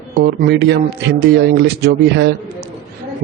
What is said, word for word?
और मीडियम हिंदी या इंग्लिश जो भी है